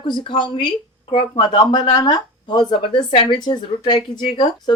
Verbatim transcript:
आपको सिखाऊंगी क्रॉक बादाम बनाना। बहुत जबरदस्त सैंडविच है, जरूर ट्राई कीजिएगा।